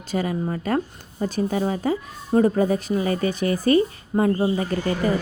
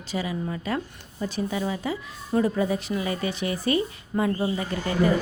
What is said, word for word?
వచ్చారనమాట. వచ్చిన తర్వాత మూడు ప్రదక్షిణలు అయితే చేసి మండపం దగ్గరికి అయితే